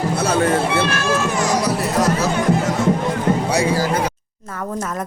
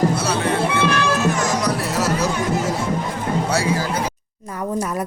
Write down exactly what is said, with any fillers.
ನಾವು ನಾಲ್ಕು